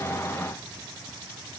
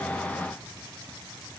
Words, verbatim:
(no speech)